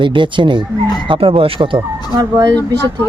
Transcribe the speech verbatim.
এই বেঁচে নেই। আপনার বয়স কত? আমার বয়স বিশ থেকে